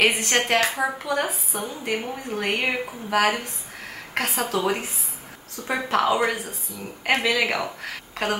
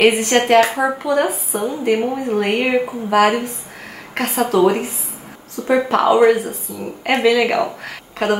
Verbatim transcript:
Existe até a corporação Demon Slayer com vários caçadores, superpowers, assim. É bem legal. Cada